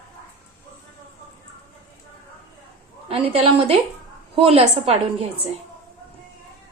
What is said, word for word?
आणि त्याला मध्ये होल असं पाडून घ्यायचंय.